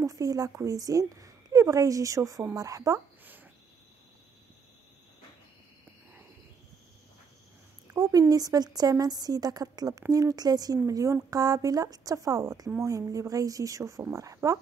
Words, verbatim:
وفيه لا كويزين اللي بغى يجي يشوفو مرحبا. وبالنسبه للثمن السيده كتطلب اثنين وثلاثين مليون قابله للتفاوض. المهم اللي بغى يجي يشوفو مرحبا.